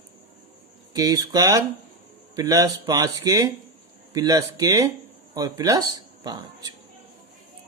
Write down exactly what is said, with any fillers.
के square plus पांच के प्लस के और प्लस पांच।